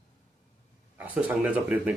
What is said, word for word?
असं सांगण्याचा प्रयत्न